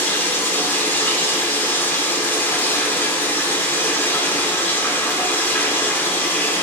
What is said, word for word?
(no speech)